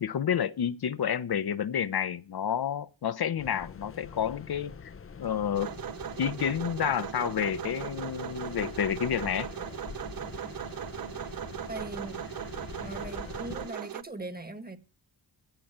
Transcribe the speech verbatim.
thì không biết là ý kiến của em về cái vấn đề này nó nó sẽ như nào, nó sẽ có những cái ờ, ý kiến ra làm sao về cái về về, về cái việc này ấy. Vậy, vậy, vậy, nói đến cái chủ đề này em thấy